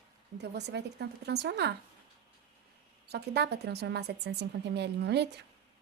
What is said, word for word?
Então, você vai ter que tentar transformar. Só que dá pra transformar setecentos e cinquenta mililitros em um litro?